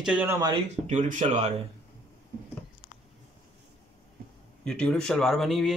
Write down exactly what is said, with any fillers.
नीचे जो ना हमारी ट्यूलिप शलवार है, ये ट्यूलिप शलवार बनी हुई है।